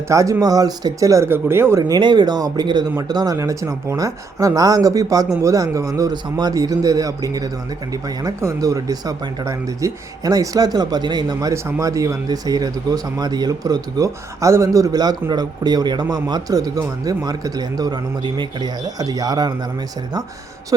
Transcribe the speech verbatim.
தாஜ்மஹால் ஸ்ட்ரக்சரில் இருக்கக்கூடிய ஒரு நினைவிடம் அப்படிங்கிறது மட்டும் தான் நான் நினச்சி நான் போனேன். ஆனால் நான் அங்கே போய் பார்க்கும்போது அங்கே வந்து ஒரு சமாதி இருந்தது அப்படிங்கிறது வந்து கண்டிப்பாக எனக்கு வந்து ஒரு டிஸப்பாயிண்டடாக இருந்துச்சு. ஏன்னா இஸ்லாத்தில் பார்த்திங்கன்னா இந்த மாதிரி சமாதியை வந்து செய்கிறதுக்கோ சமாதி எழுப்புறதுக்கோ அது வந்து ஒரு விழா கொண்டாடக்கூடிய ஒரு இடமா மாற்றுறதுக்கும் வந்து மார்க்கத்தில் எந்த ஒரு அனுமதியுமே கிடையாது. அது யாராக இருந்தாலுமே சரி தான். ஸோ